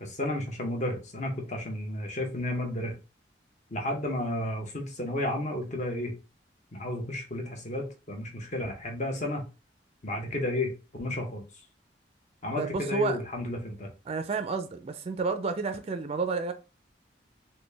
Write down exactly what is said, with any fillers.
بس انا مش عشان مدرس، انا كنت عشان شايف ان هي ماده رايقه. لحد ما وصلت ثانويه عامه قلت بقى ايه، انا عاوز اخش كليه حاسبات، فمش مشكله احبها سنه، بعد كده ايه طنشها خالص. ب- عملت بص كده ايه هو، والحمد لله فهمتها. انا فاهم قصدك، بس انت برضو اكيد على فكره الموضوع ده